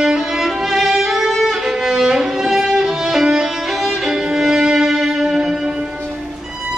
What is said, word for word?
(no speech)